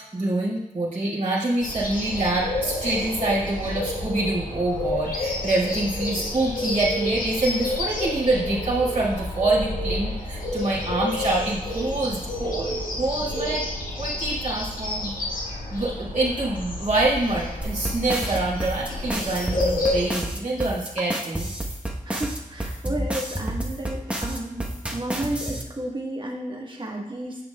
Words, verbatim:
Glowing portal. Imagine we suddenly land straight inside the world of Scooby Doo. Oh god, where everything feels spooky yet hilarious. And before I can even recover from the fall, you cling to my arm, shouting, "Closed, cold, closed." When I quickly transformed w- into wild mud and sniffed around, dramatically designed over the brain, even though I'm scared too. Whereas I'm like um, one is Scooby and Shaggy's